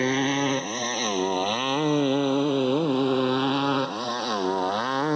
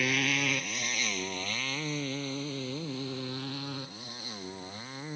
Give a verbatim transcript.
(no speech)